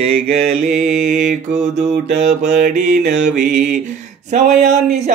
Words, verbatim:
తెగలే కుదుట పడినవి సమయాన్ని